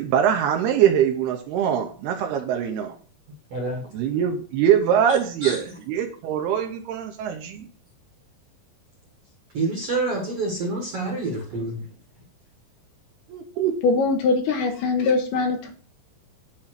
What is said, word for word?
برای همه ی حیوانات ما، نه فقط برای اینا. یه یه وضعیه، یه کارایی میکنن اصلا عجیب. پیروز چرا رفتی استنان سهر رو گرفته بود؟ بابا اونطوری که حسن داشت منو